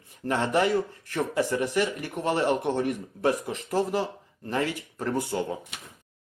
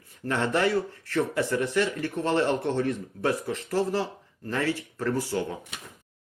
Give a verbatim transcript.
Нагадаю, що в ес ер ес ер лікували алкоголізм безкоштовно, навіть примусово.